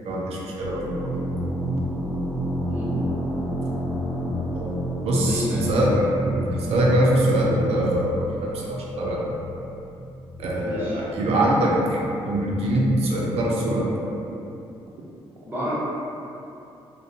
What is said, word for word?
بعدش مشكلة أوي في الموضوع ده. بص هسألك هسألك نفس السؤال ده في نفس الشغل. آه يبقى عندك لامبورجيني، تعرف تسوقها؟ بعرف.